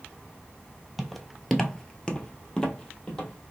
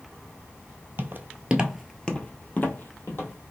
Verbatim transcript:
(no speech)